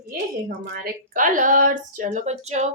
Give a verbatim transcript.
ये है हमारे कलर्स। चलो बच्चों